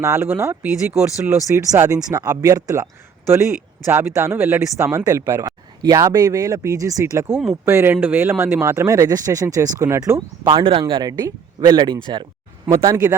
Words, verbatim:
నాలుగున పీజీ కోర్సుల్లో సీటు సాధించిన అభ్యర్థుల తొలి జాబితాను వెల్లడిస్తామని తెలిపారు. యాభై వేల పీజీ సీట్లకు ముప్పై రెండు వేల మంది మాత్రమే రిజిస్ట్రేషన్ చేసుకున్నట్లు పాండురంగారెడ్డి వెల్లడించారు. మొత్తానికి